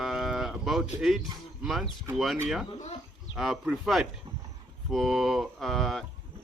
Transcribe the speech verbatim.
uh, about eight months to one year, uh, preferred for uh,